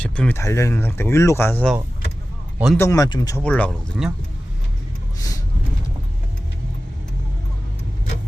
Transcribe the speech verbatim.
제품이 달려있는 상태고, 일로 가서 언덕만 좀 쳐보려고 그러거든요.